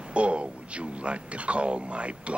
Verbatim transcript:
Or would you like to call my bluff?